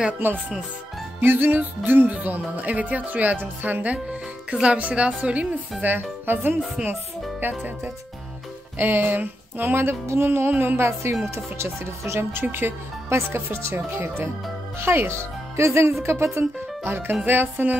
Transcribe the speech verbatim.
Yatmalısınız. Yüzünüz dümdüz olmalı. Evet, yat Rüyacığım sen de. Kızlar bir şey daha söyleyeyim mi size? Hazır mısınız? Yat yat yat. Ee, normalde bunun olmuyor. Ben size yumurta fırçasıyla süreceğim. Çünkü başka fırça yok evde. Hayır. Gözlerinizi kapatın. Arkanıza yaslanın.